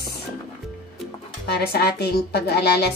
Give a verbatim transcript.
para sa ating pag-aalala